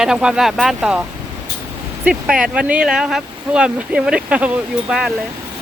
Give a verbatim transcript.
ไปทำความสะอาดบ้านต่อสิบแปดวันนี้แล้วครับท่วมยังไม่ได้อยู่บ้านเลย